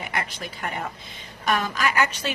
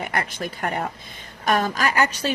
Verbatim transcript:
actually cut out. Um, I actually